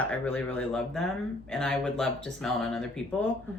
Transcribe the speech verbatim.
I really, really love them, and I would love to smell it on other people.